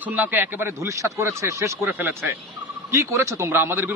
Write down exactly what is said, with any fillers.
খুলনাকে একেবারে ধূলিসাৎ করেছে, শেষ করে ফেলেছে। কি করেছো তোমরা আমাদের